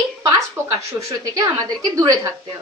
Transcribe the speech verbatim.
এই পাঁচ প্রকার শস্য থেকে আমাদেরকে দূরে থাকতে হবে।